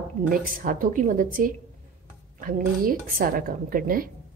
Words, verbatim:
Next हाथों की मदद से हमने ये सारा काम करना है।